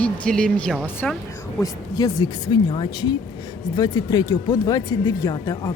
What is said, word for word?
Відділі м'яса, ось язик свинячий з двадцять третього по двадцять дев'яте